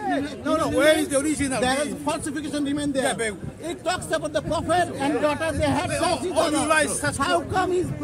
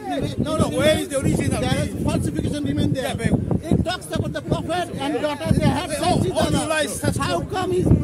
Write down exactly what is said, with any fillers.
No, no, where is the original? There is falsification remain there. Yeah, it talks about the prophet and daughter, they had sex. How come he's